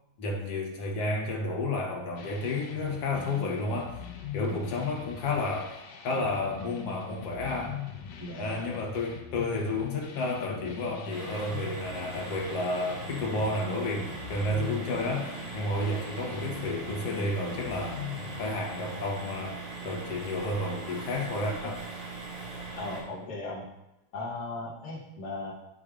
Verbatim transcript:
Dành nhiều thời gian cho đủ loại hoạt động giải trí rất khá là thú vị luôn á, kiểu, cuộc sống nó cũng khá là khá là muôn màu muôn vẻ ha. À, nhưng mà tôi tôi thì tôi cũng thích, ơ, trò chuyện với ông nhiều hơn vì là đặc biệt là pickleball nè, bởi vì gần đây tôi cũng chơi á, nhưng mà bây giờ tôi có một chút việc tôi phải đi rồi, chắc là phải hẹn gặp ông, a, trò chuyện nhiều hơn vào một dịp khác thôi á. Ờ, ok ông. Ờ, ê, mà